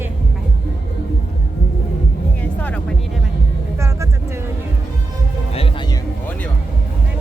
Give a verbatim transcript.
ไปยังไงสอดออกไปนี่ได้ไหมก็ก็จะเจอเหยื่อไหนไปหาเหยื่ออ๋อนี่ป่ะ